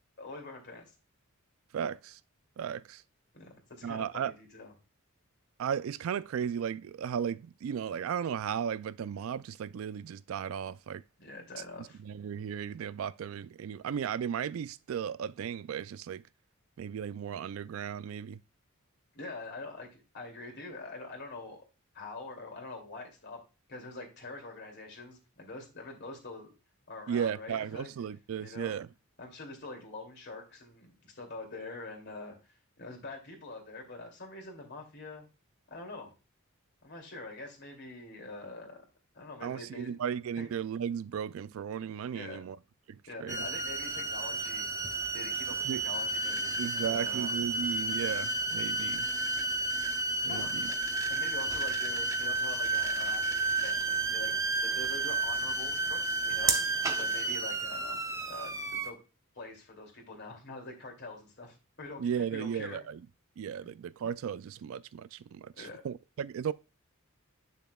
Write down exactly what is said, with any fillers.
Only by my parents. Facts. Facts. Yeah, that's a good uh, funny I, detail. I it's kind of crazy like how like you know like I don't know how like but the mob just like literally just died off like Yeah, it died just off. never hear anything about them in any I mean I they might be still a thing but it's just like maybe like more underground maybe. Yeah, I don't like I agree with you. I don't I don't know how or I don't know why it stopped because there's like terrorist organizations like those those still are around, Yeah, right? I facts. feel like Also like you this, know yeah. I'm sure there's still like loan sharks and stuff out there and uh, you know, there's bad people out there, but uh, some reason the mafia, I don't know. I'm not sure. I guess maybe uh, I don't know. I don't Maybe they see made anybody getting their it. legs broken for owning money Yeah, anymore. It's yeah. Maybe, crazy. I think maybe technology. They to keep up with Yeah, technology. Maybe you exactly, know. maybe. Yeah, maybe, Um, maybe. and maybe also like they're they also have like a, a aspect of family. They like they're, they're they're honorable crooks, you know. But maybe like I don't know. Uh, there's no place for those people now. Now there's like cartels and stuff. We don't Yeah, we the, don't yeah, care. the, yeah. The, the cartel is just much, much, much. Yeah. Like it's